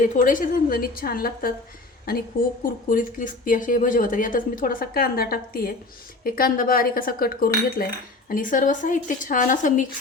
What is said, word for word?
ते थोडेसे झणझणीत छान लागतात आणि खूप कुरकुरीत क्रिस्पी असे भजे होतात. यातच मी थोडासा कांदा टाकते आहे. हे कांदा बारीक असा कट करून घेतला आहे आणि सर्व साहित्य छान असं मिक्स